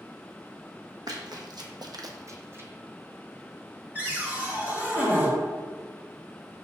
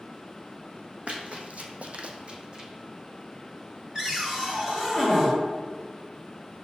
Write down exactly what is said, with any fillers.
(no speech)